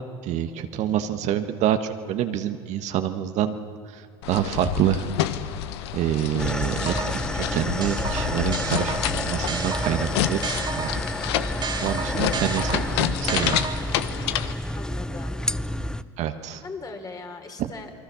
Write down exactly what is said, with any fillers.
eee, kötü olmasının sebebi daha çok böyle bizim insanımızdan daha farklı eee etnik kökenli kişilerin karıştırılmasından kaynaklıdır. Onun dışında kendisi seviyorum. Anladım. Evet. Ben de öyle ya. İşte